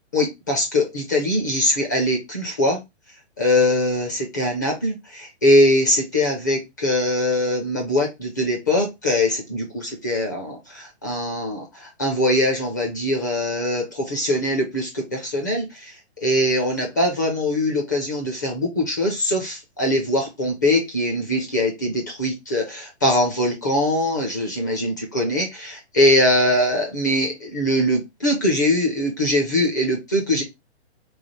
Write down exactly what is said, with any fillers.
Oui, parce que l'Italie, j'y suis allé qu'une fois. Euh, c'était à Naples et c'était avec euh, ma boîte de, de l'époque. Et c'est- du coup, c'était un, un- un voyage, on va dire, euh, professionnel plus que personnel. Et on n'a pas vraiment eu l'occasion de faire beaucoup de choses, sauf aller voir Pompée, qui est une ville qui a été détruite par un volcan. Je- j'imagine tu connais. Et euh, mais le, le peu que j'ai eu, que j'ai vu et le peu que j'ai